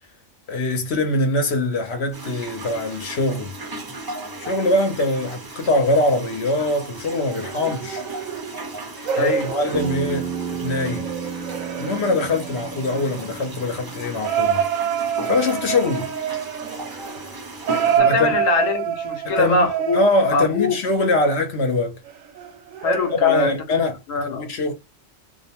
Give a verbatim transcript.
يستلم من الناس الحاجات تبع الشغل. شغل بقى انت، قطع غير عربيات وشغل ما بيرحمش. ايوه. معلم ايه، نايم. المهم انا دخلت مع اخويا، اول لما دخلت بقى دخلت ايه مع اخويا، فانا شفت شغلي. انت بتعمل أتم... اللي عليك، مش مشكله بقى أتم... اخوك اه اتميت وابوك. شغلي على اكمل وجه. حلو طبعا. الكلام. انت كنت انا اتميت شغلي